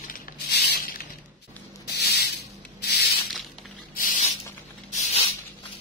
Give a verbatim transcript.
(no speech)